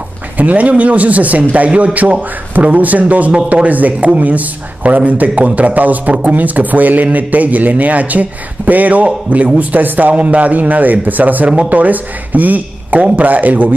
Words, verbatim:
En el año mil novecientos sesenta y ocho producen dos motores de Cummins, obviamente contratados por Cummins, que fue el N T y el N H, pero le gusta esta onda a Dina de empezar a hacer motores y compra el gobierno